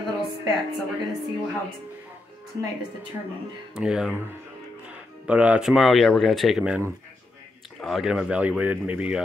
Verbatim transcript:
little spat, so we're gonna see how t tonight is determined. Yeah, but uh, tomorrow, yeah, we're gonna take him in, uh, get him evaluated, maybe. Uh,